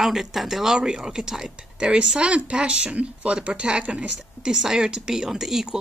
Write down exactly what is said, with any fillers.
unotetaan the Laurie archetype. There is silent passion for the protagonist, desire to be on the equal